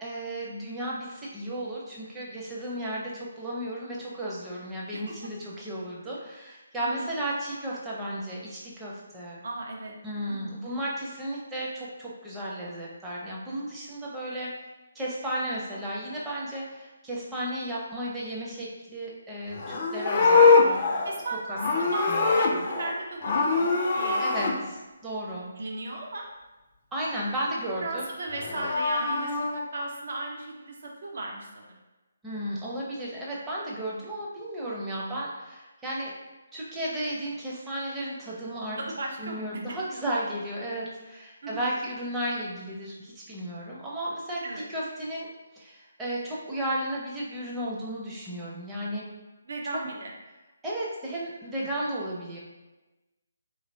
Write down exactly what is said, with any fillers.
Eee, dünya bitse iyi olur çünkü yaşadığım yerde çok bulamıyorum ve çok özlüyorum. Ya, benim için de çok iyi olurdu. Ya, mesela çiğ köfte bence, içli köfte. A, evet. Imm, bunlar kesinlikle çok çok güzel lezzetler. Ya, bunun dışında, böyle, kestane mesela. Yine bence kestaneyi yapma ve yeme şekli, eee, Türklere özel. O Kestane çok aslında haklısın. sadece Türklerde ve Urfa, eee, Evet, doğru. biliniyor ama Aynen, ben de gördüm. Fransa'da vs. yani yine sokakta aslında aynı şekilde satıyorlarmış sanırım. Hımm, olabilir. Evet, ben de gördüm ama bilmiyorum ya. Ben, yani, Türkiye'de yediğim kestanelerin tadı mı Tadı artık başka mı? bilmiyorum, daha güzel geliyor, evet. Hı Ya, hı. belki ürünlerle ilgilidir, hiç bilmiyorum ama mesela çiğ Evet. köftenin, eee, çok uyarlanabilir bir ürün olduğunu düşünüyorum. Yani, çok Vegan bir de. Evet, hem vegan da olabiliyor.